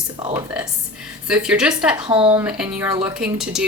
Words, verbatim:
of all of this. So if you're just at home and you're looking to do